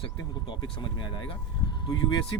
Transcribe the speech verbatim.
सकते हैं, हमको टॉपिक समझ में आ जाएगा। तो यूएससी